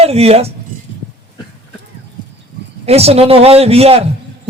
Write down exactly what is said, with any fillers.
pérdidas, eso no nos va a desviar